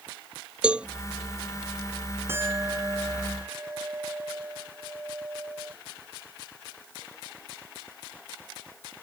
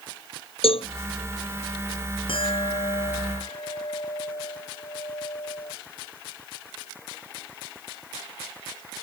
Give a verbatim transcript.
(no speech)